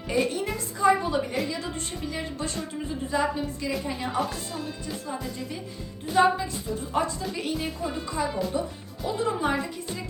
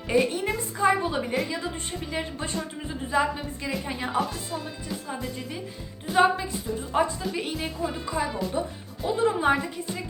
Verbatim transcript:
E, iğnemiz kaybolabilir ya da düşebilir. Başörtümüzü düzeltmemiz gereken, yani abdest almak için sadece bir düzeltmek istiyoruz. Açtık ve iğneyi koyduk, kayboldu. O durumlarda kesinlikle